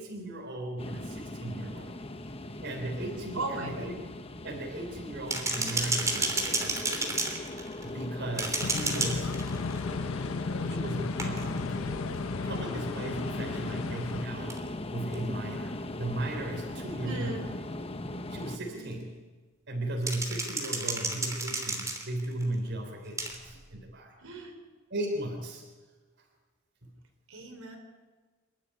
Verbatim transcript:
eighteen-year-old and a sixteen-year-old. And the eighteen oh, and, the, and the eighteen-year-old because she was coming this way from affected by breaking out with a minor. The minor is two years mm. old. She was sixteen. And because of the sixteen-year-old girl, they threw him in jail for eight months in Dubai. Eight months. Eight months.